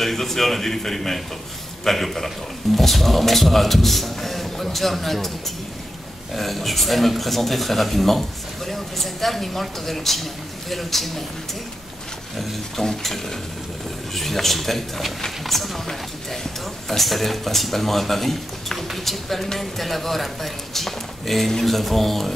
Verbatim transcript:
Realizzazione di riferimento per gli operatori. Bonsoir, bonsoir à tous. Buongiorno a tutti. Euh, je voudrais me présenter très rapidement. Volevo presentarmi molto velocemente. Euh, donc, euh, je suis architecte. Sono un architetto. Installé principalement à Paris. Che principalmente lavora a Parigi. Et nous avons